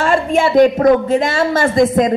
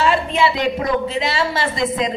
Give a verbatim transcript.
guardia de programas de servicio